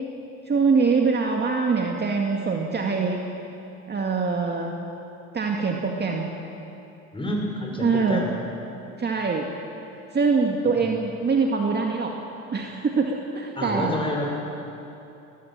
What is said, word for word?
ช่วงนี้เวลาว่างเนี่ยแจงสนใจเอ่อการเขียนโปรแกรมอืมการเขีเอยนโปรแกรมอใช่ซึ่งตัวเองไม่มีความรู้ด้านนี้หรอก อ่าแต่ แล้วทำไมมัน